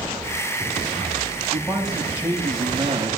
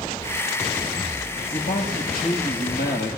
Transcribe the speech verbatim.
You might have changes in there.